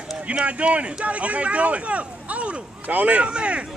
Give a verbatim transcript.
You're not doing it. Okay, do it. Hold him. Tony.